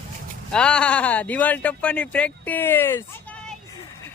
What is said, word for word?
હા દિવાલ ટપ્પાની પ્રેક્ટિસ.